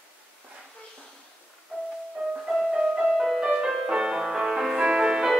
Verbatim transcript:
(no speech)